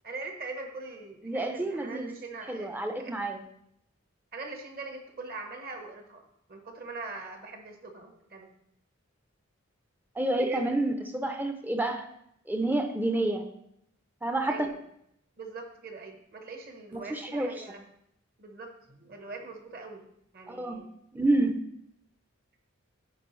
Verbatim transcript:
انا قريت تقريبا كل دي الحاجات قديمة حنان دي، لاشين. حلوة، علقت معايا. حنان لاشين ده انا جبت كل اعمالها وقريتها من كتر ما انا بحب اسلوبها وكتابها. ايوه، هي هي كمان اسلوبها حلو في ايه بقى؟ ان هي دينية، فاهمة؟ حتى ايوه بالظبط كده، ايوه ما تلاقيش ما الروايات فيش فيها حاجة وحشة. حاجه. بالظبط الروايات مظبوطه قوي اه. يعني. امم